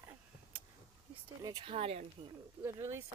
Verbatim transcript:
I'm gonna try down here. Literally.